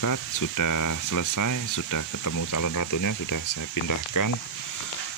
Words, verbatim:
Sudah selesai, sudah ketemu calon ratunya, sudah saya pindahkan.